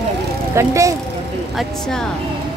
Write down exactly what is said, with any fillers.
गड्ढे? अच्छा।